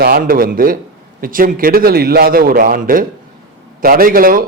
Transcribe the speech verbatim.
ஆண்டு வந்து நிச்சயம் கெடுதல் இல்லாத ஒரு ஆண்டு, தடைகளோ